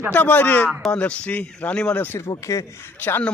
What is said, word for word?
বাইরে এফসি রানীমান এফসির পক্ষে চার নম্বর